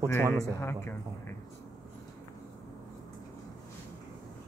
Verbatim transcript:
보충하면서. 네, 할게요. 어.